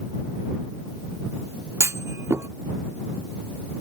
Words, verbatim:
(no speech)